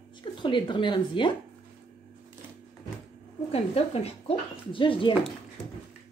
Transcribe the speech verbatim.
باش كتدخل لي الدغميره مزيان وكنبداو كنحكو الدجاج ديالنا.